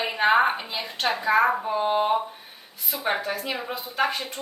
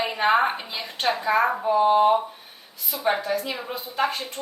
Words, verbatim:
Niech czeka, bo super to jest. Nie wiem, po prostu tak się czuję.